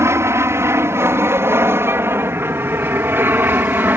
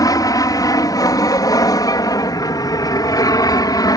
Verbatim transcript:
(no speech)